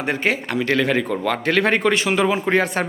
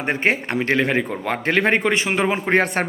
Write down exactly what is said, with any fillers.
তাদেরকে আমি ডেলিভারি করব। আর ডেলিভারি করি সুন্দরবন কুরিয়ার সার্ভিস।